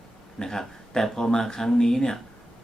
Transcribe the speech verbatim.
นะครับแต่พอมาครั้งนี้เนี่ย